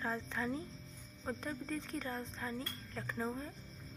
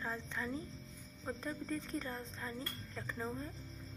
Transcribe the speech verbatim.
राजधानी उत्तर प्रदेश की राजधानी लखनऊ है।